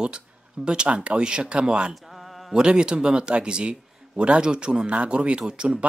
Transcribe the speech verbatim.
በጫንቃው ይሸከመዋል። ወደ ቤቱም በመጣ ጊዜ ወዳጆቹንና ጎረቤቶቹን